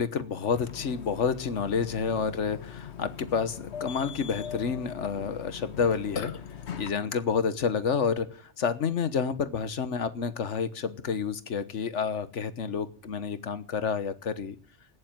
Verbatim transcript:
लेकर बहुत अच्छी बहुत अच्छी नॉलेज है और आपके पास कमाल की बेहतरीन अ, शब्दावली है। ये जानकर बहुत अच्छा लगा और साथ में मैं जहाँ पर भाषा में आपने कहा एक शब्द का यूज़ किया कि अ, कहते हैं लोग कि मैंने ये काम करा या करी।